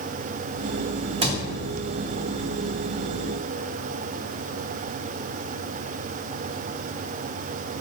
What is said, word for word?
(no speech)